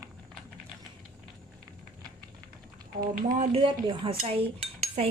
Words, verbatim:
พอหม้อเดือดเดี๋ยวเราใส่ใส่